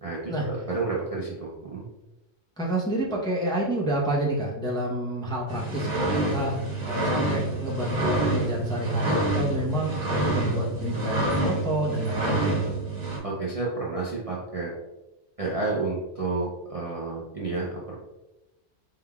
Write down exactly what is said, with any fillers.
Nah itu Nah coba, kadang berangkat dari situ, mhm. Kakak sendiri pakai AI ini udah apa aja nih, Kak, dalam hal praktis apakah sampai ngebantu pekerjaan sehari-hari atau memang cuma buat nyiptain foto dan lain-lain gitu? Oke, saya pernah sih pakai AI untuk, eee, ini ya, apa